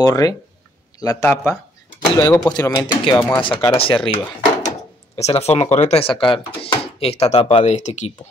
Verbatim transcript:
corre la tapa y luego posteriormente que vamos a sacar hacia arriba. Esa es la forma correcta de sacar esta tapa de este equipo.